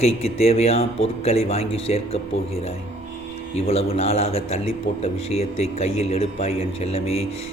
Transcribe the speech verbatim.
வாழ்க்கைக்கு தேவையான பொருட்களை வாங்கி சேர்க்கப் போகிறாய். இவ்வளவு நாளாக தள்ளி போட்ட விஷயத்தை கையில் எடுப்பாய் என் செல்லமே.